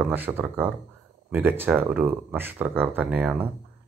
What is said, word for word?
നക്ഷത്രക്കാർ മികച്ച ഒരു നക്ഷത്രക്കാർ തന്നെയാണ്.